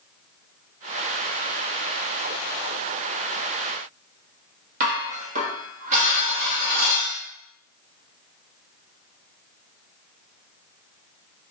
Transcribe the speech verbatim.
(no speech)